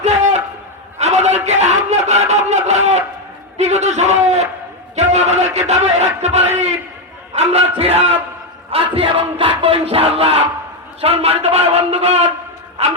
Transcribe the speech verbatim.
আমাদেরকে হামলা করে মামলা করে বিগত সময়ে কেউ আমাদেরকে দাবিয়ে রাখতে পারেনি। আমরা ছিলাম, আছি এবং থাকবো ইনশাআল্লাহ। সম্মানিত ভাই বন্ধুগণ,